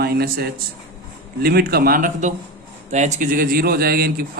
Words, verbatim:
minus H, limit का मान रख दो तो एच की जगह जीरो हो जाएगा, इनकी